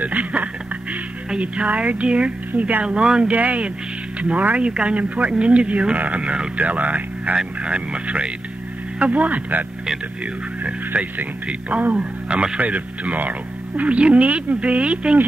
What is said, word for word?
Are you tired, dear? You've got a long day, and tomorrow you've got an important interview. Oh, no, Della. I, I'm, I'm afraid. Of what? That interview. Uh, facing people. Oh. I'm afraid of tomorrow. You needn't be. Things